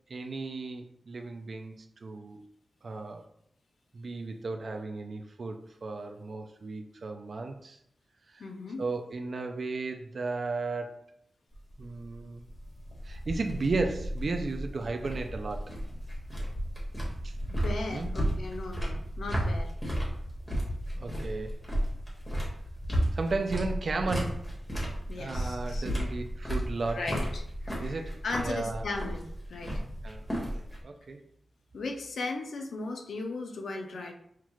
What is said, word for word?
any living beings to uh, be without having any food for most weeks or months. Mm-hmm. So in a way that, mm, is it bears? Bears use it to hibernate a lot. Bear. Hmm? Okay, no, no, not bear. Okay. Sometimes even camel uh, Yes. doesn't eat food a lot. Right. Is it? Answer is Yeah. camel. Right. Uh, okay. Which sense is most used while driving?